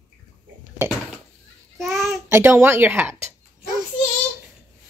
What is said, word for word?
I don't want your hat.